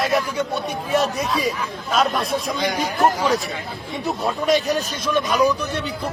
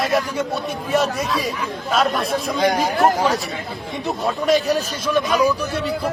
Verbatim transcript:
জায়গা থেকে প্রতিক্রিয়া দেখে তার বাসার সামনে বিক্ষোভ করেছে, কিন্তু ঘটনা এখানে শেষ হলে ভালো হতো যে বিক্ষোভ